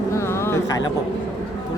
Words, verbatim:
คือขายระบบ